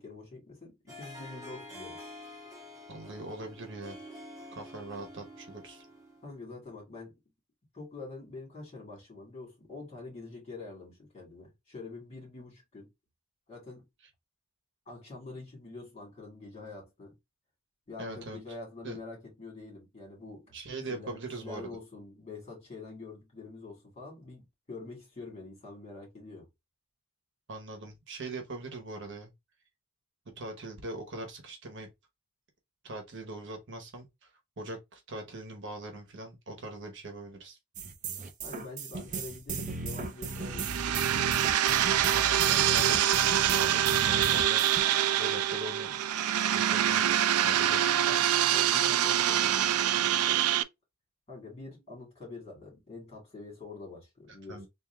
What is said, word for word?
kere boşa gitmesin. İkiniz birbirinize olsun diyorum. Vallahi olabilir ya. Kafanı rahatlatmış oluruz. Kanka zaten bak ben çok zaten benim kaç tane başlığım var biliyor musun? on tane gidecek yer ayarlamışım kendime. Şöyle bir bir, bir buçuk gün. Zaten akşamları için biliyorsun Ankara'nın gece hayatını. Bir Evet Ankara'nın gece evet. hayatından bir E, merak etmiyor değilim. Yani bu Şey de şeyler, yapabiliriz bu diziler arada. olsun, Behzat Ç'den gördüklerimiz olsun falan bir görmek istiyorum yani insan bir merak ediyor. Anladım. Şey de yapabiliriz bu arada ya. Bu tatilde o kadar sıkıştırmayıp tatili de uzatmazsam Ocak tatilini bağlarım filan. O tarzda bir şey yapabiliriz. Hani bence de Ankara'ya gidelim. Devam edelim. O dakikada olmuyor. Kanka bir Anıtkabir zaten. En top seviyesi orada başlıyor Efendim. biliyorsun.